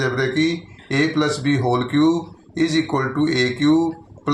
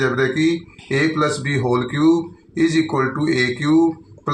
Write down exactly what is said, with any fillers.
जब कि ए plus B whole cube is equal to A cube